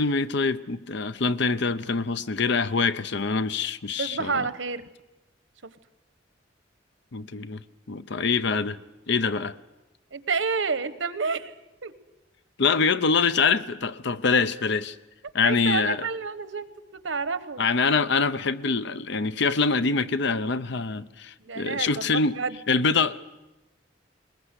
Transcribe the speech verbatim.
فيلم ايه طيب؟ انت افلام تاني طيب لتامر حسني غير اهواك عشان انا مش مش تصبح على خير، شفته. انت بالله. طيب ايه بقى ده؟ ايه ده بقى؟ انت ايه؟ انت منين؟ لا بجد والله مش عارف. طب, طب بلاش بلاش انت يعني. ولا كل واحد شفته تعرفه. يعني انا انا بحب ال... يعني في افلام قديمه كده اغلبها. لا اله الا شفت الله فيلم بجد. البيضه.